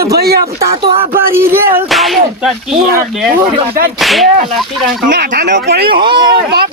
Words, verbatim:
ભાઈ આપતા તો આ ભરી લે કાલે નાઠાનો પડ્યો હો બાપ